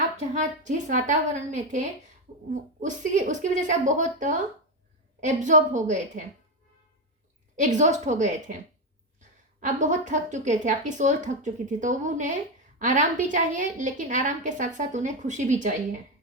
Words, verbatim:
आप जहाँ जिस वातावरण में थे उसकी उसकी वजह से आप बहुत एब्जॉर्ब हो गए थे, एग्जॉस्ट हो गए थे, आप बहुत थक चुके थे, आपकी सोल थक चुकी थी। तो उन्हें आराम भी चाहिए, लेकिन आराम के साथ साथ उन्हें खुशी भी चाहिए।